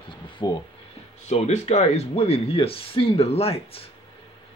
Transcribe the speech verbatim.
before. So this guy is willing. He has seen the light.